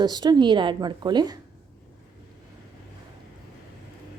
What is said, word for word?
ಅಷ್ಟು ನೀರು ಆ್ಯಡ್ ಮಾಡ್ಕೊಳ್ಳಿ.